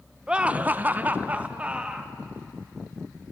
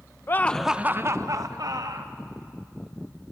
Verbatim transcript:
(no speech)